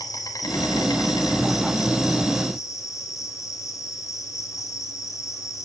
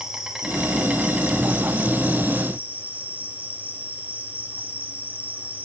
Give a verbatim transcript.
(no speech)